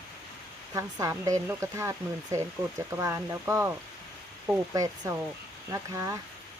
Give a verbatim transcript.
ทั้งสามเดนโลกธาตุหมื่นแสนโกฏจักรวาลแล้วก็ปู่แปดศอกนะคะ